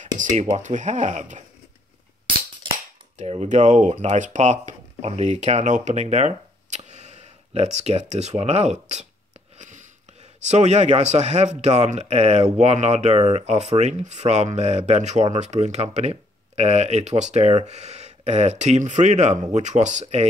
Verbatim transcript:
and see what we have. There we go. Nice pop on the can opening there. Let's get this one out. So yeah, guys, I have done uh, one other offering from uh, Benchwarmers Brewing Company. Uh, it was their uh, Team Freedom, which was a